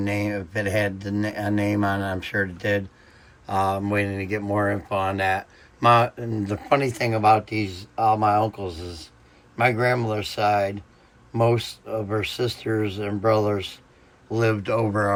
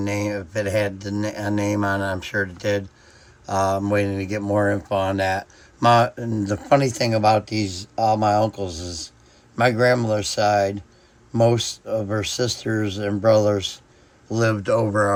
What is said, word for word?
name, if it had a name on it, I'm sure it did. Uh, I'm waiting to get more info on that. My and the funny thing about these, all my uncles, is my grandmother's side, most of her sisters and brothers lived over